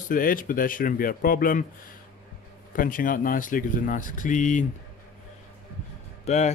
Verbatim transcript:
to the edge, but that shouldn't be a problem. Punching out nicely, gives a nice clean back.